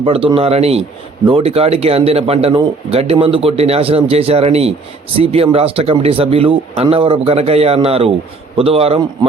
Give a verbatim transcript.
పడుతున్నారని నోటికాడికి అందిన పంటను గడ్డి మందు కొట్టి నాశనం చేశారని సిపిఎం రాష్ట్ర కమిటీ సభ్యులు అన్నవరపు కనకయ్య అన్నారు. బుధవారం